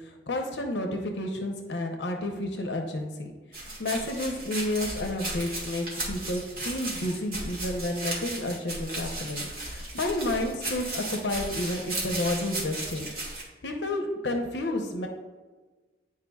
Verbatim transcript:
constant notifications, and artificial urgency. Messages, emails, and updates makes people feel busy even when nothing urgent is happening. While mind stays occupied even if the body is resting. People confuse